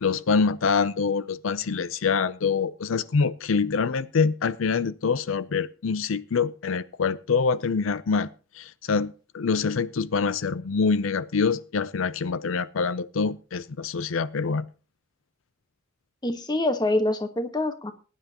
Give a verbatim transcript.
los van matando, los van silenciando, o sea, es como que literalmente al final de todo se va a ver un ciclo en el cual todo va a terminar mal. O sea, los efectos van a ser muy negativos y al final quien va a terminar pagando todo es la sociedad peruana. Y sí, o sea, y los efectos,